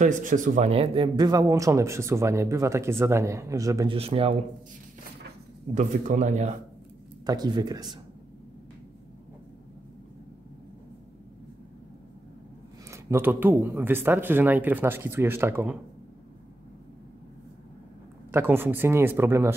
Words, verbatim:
To jest przesuwanie. Bywa łączone przesuwanie. Bywa takie zadanie, że będziesz miał do wykonania taki wykres. No to tu wystarczy, że najpierw naszkicujesz taką. Taką funkcję nie jest problem